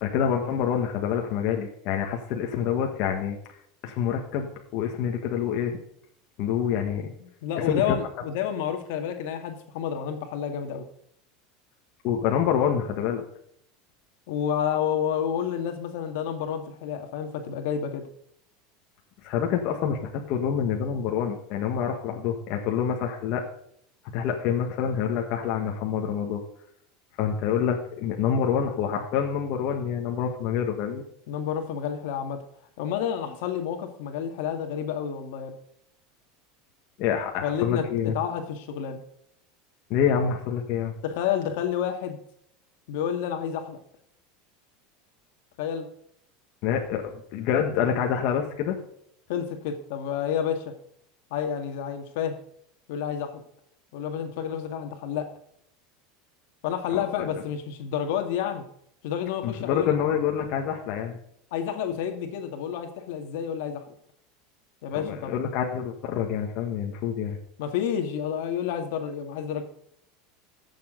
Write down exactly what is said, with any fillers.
ده كده ابقى نمبر واحد، خلي بالك في مجالي، يعني حاسس الاسم دوت يعني اسم مركب، واسم دي كده له ايه، له يعني لا، اسم ودايما مسمع. ودايما معروف، خلي بالك ان اي حد اسمه محمد رمضان بحلاقه جامد قوي. ويبقى نمبر واحد خلي بالك. واقول للناس مثلا ده نمبر واحد في الحلاقه، فاهم؟ فتبقى جايبه كده. بس خلي بالك انت اصلا مش محتاج تقول لهم ان ده نمبر واحد، يعني هم يعرفوا لوحدهم، يعني تقول لهم مثلا حلاق هتحلق فين مثلا، هيقول لك احلق عند محمد رمضان، فانت يقول لك نمبر واحد، هو حرفيا نمبر واحد، يعني نمبر واحد في مجاله، فاهمني؟ نمبر واحد في مجال الحلاقه عامه. عامه انا حصل لي مواقف في مجال الحلاقه ده غريبه قوي والله يا ابني. ايه حصل خلتني لك ايه؟ اتعقد في الشغلانه. ليه يا عم حصل لك ايه؟ تخيل دخل لي واحد بيقول لي انا عايز احلق. تخيل. لا، بجد انا عايز احلق بس كده؟ خلصت كده. طب ايه يا باشا؟ عايز يعني عايز مش فاهم. يقول لي عايز احلق. يقول له يا باشا انت فاكر نفسك انت حلاق؟ فانا حلاق فعلا، بس مش مش الدرجات دي يعني. مش لدرجه ان هو مش يخش عليه يقول لدرجه ان هو لي يقول لك عايز احلق يعني. عايز احلق وسايبني كده. طب اقول له عايز تحلق ازاي؟ يقول لي عايز احلق. يا طب باشا يقول طب لك عايز اتفرج يعني، فاهم يعني، المفروض يعني. ما فيش. يقول لي عايز درجه، عايز درجه.